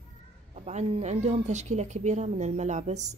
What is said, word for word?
طبعا عندهم تشكيلة كبيرة من الملابس